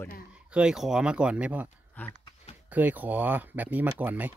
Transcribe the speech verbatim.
เคยขอมาก่อนไหมพ่อเคยขอแบบนี้มาก่อนไหม